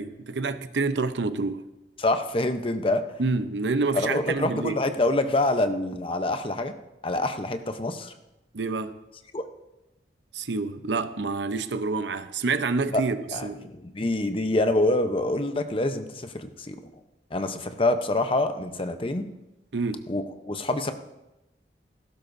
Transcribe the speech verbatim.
انت كده اكدت لي انت رحت مطروح. صح، فهمت انت. امم لان مفيش انا حاجه بقول لك تاني رحت كل بالليل. حته، اقول لك بقى على ال... على احلى حاجه، على احلى حته في مصر. ليه بقى؟ سيوه. سيوه؟ لا ماليش تجربه معاها، سمعت عنها كتير لا بس. يعني دي دي انا بقول, بقول لك لازم تسافر سيوه. انا سافرتها بصراحه من سنتين امم و- واصحابي سافروا.